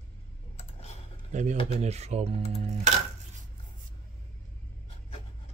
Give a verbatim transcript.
Let me open it from